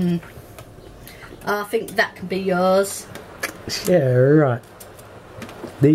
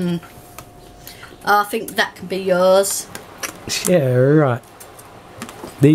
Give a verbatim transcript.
Mm. I think that can be yours. Yeah, right.